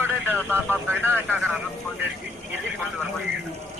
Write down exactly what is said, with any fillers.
Udah, saat-saat itu, kakak-kakak, ini, ini,